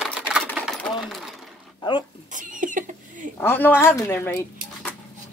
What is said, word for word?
Um, I don't, I don't know what happened there, mate.